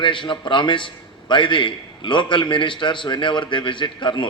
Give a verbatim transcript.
Of promise by the local ministers whenever they visit Kurnool.